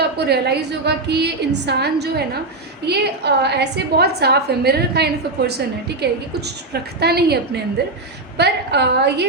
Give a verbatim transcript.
आपको रियलाइज़ होगा कि ये इंसान जो है ना, ये आ, ऐसे बहुत साफ़ है, mirror kind of a person है, ठीक है, ये कुछ रखता नहीं है अपने अंदर, पर आ, ये